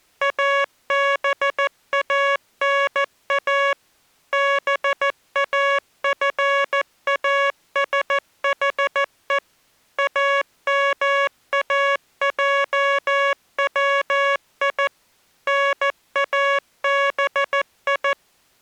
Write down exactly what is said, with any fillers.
(no speech)